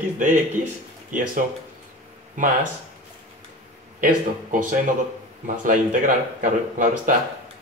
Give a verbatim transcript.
de x y eso más esto, coseno más la integral, claro, claro está,